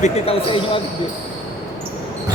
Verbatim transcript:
Binitawan sa inyo agad.